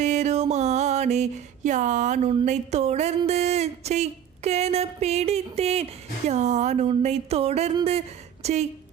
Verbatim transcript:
பெருமானே யான் உன்னை தொடர்ந்து சிக்கென பிடித்தேன் யான் உன்னை தொடர்ந்து சிக்